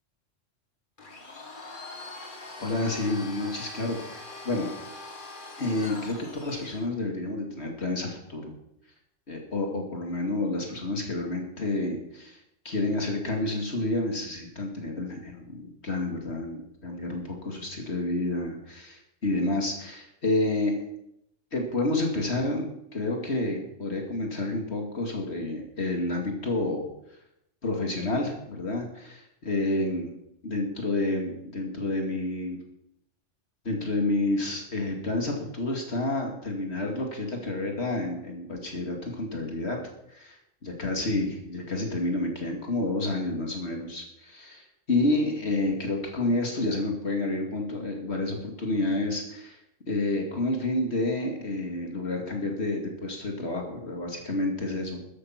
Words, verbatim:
Hola, sí, buenas noches, claro. Bueno, eh, creo que todas las personas deberíamos de tener planes a futuro, eh, o, o por lo menos las personas que realmente quieren hacer cambios en su vida necesitan tener eh, un plan, ¿verdad? Cambiar un poco su estilo de vida y demás. Eh, eh, Podemos empezar, creo que podría comentarle un poco sobre el ámbito profesional, ¿verdad? Eh, dentro de, dentro de mi Dentro de mis eh, planes a futuro está terminar lo que es la carrera en, en bachillerato en contabilidad. Ya casi, ya casi termino, me quedan como dos años más o menos. Y eh, creo que con esto ya se me pueden abrir un montón- eh, varias oportunidades eh, con el fin de eh, lograr cambiar de, de puesto de trabajo, ¿verdad? Básicamente es eso.